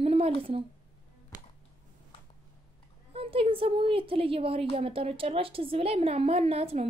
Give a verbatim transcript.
ምን ማለት ነው አንተ ግን ሰሞኑን የተለየ ባህሪ ያመጣ ነው ጭራሽ ትዝ ብላይ ምን ማናት ነው